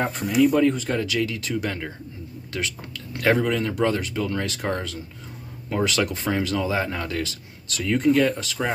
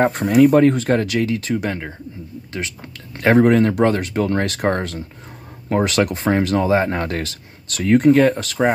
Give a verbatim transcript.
From anybody who's got a J D two bender. There's everybody and their brothers building race cars and motorcycle frames and all that nowadays. So you can get a scrap